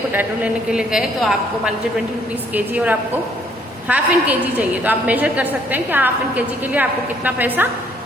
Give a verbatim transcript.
potato लेने के लिए गए तो आपको मान लीजिए ट्वेंटी रुपीज़ के जी और आपको हाफ इन के जी चाहिए, तो आप मेजर कर सकते हैं कि हाफ इन के जी के लिए आपको कितना पैसा